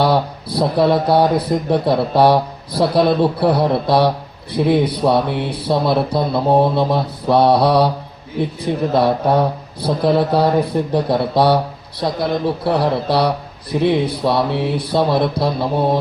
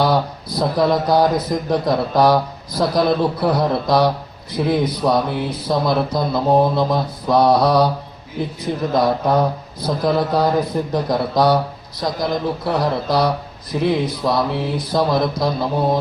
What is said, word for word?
सकल कार्य सिद्ध करता सकल दुःख हरता श्री स्वामी समर्थ नमो नमः स्वाहा। इच्छित दाता सकल कार्य सिद्ध करता सकल दुःख हरता श्री स्वामी समर्थ नमो